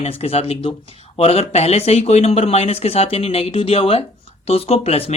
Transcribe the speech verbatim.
minus के साथ लिख दो, और अगर पहले से ही कोई नंबर माइनस के साथ यानी नेगेटिव दिया हुआ है तो उसको प्लस में